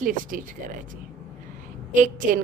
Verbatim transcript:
slit stitch करायची, एक chain